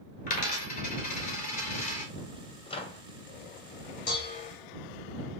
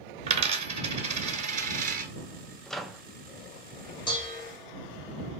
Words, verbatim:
(no speech)